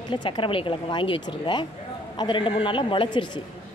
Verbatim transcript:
வீட்டில் சக்கரவள்ளி கிழங்கு வாங்கி வச்சுருந்தேன். அது ரெண்டு மூணு நாளில் முளைச்சிருச்சு.